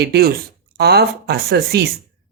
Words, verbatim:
relatives of assessees